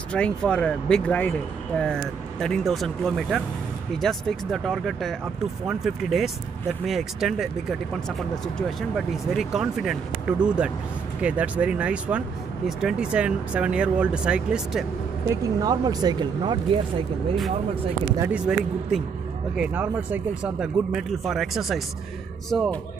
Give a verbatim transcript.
trying for a big ride, uh, thirteen thousand kilometers. He just fixed the target uh, up to one hundred fifty days. That may extend because it depends upon the situation, but he's very confident to do that. Okay, that's very nice one. He's twenty-seven year old cyclist taking normal cycle, not gear cycle, very normal cycle. That is very good thing. Okay, normal cycles are the good metal for exercise. So